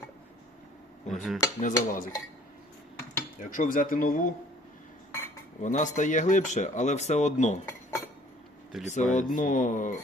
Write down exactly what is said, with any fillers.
Ось, угу. Не залазить. Якщо взяти нову, вона стає глибше, але все одно. Все одно